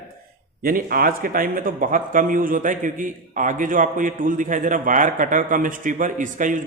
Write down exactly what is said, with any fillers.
यानी आज के टाइम में तो बहुत कम यूज होता है, क्योंकि आगे जो आपको ये टूल दिखाई दे रहा है वायर कटर कम स्ट्रिपर, इसका यूज